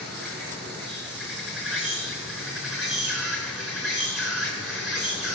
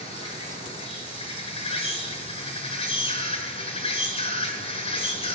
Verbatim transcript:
(no speech)